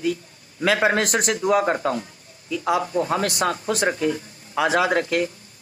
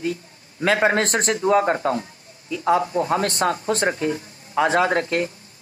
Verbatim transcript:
मैं परमेश्वर से दुआ करता हूँ कि आपको हमेशा खुश रखे, आज़ाद रखे।